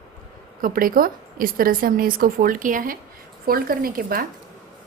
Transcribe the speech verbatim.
कपड़े को इस तरह से हमने इसको फोल्ड किया है। फोल्ड करने के बाद